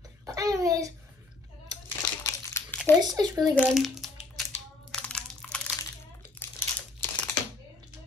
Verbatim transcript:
But anyways, this is really good.